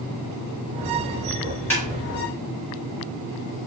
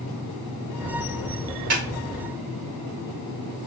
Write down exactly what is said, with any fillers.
(no speech)